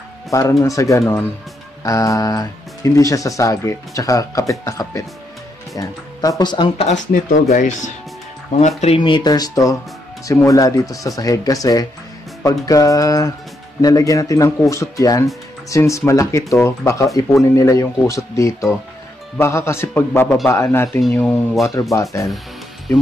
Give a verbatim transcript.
para nang sa ganon, uh, hindi siya sasagi, tsaka kapit na kapit. Yan. Tapos ang taas nito guys, mga three meters to simula dito sa sahig, kasi pagka nalagyan natin ng kusot yan, since malaki to, baka ipunin nila yung kusot dito. Baka kasi pagbababaan natin yung water bottle,